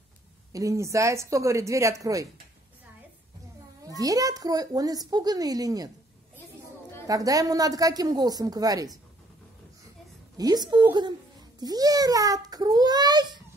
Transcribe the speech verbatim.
Или не заяц? Кто говорит, дверь открой? Заяц. Дверь открой. Он испуганный или нет? Испуганный. Тогда ему надо каким голосом говорить? Испуганным. Дверь открой.